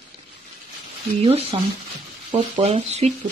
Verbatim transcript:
We use some purple sweet potato.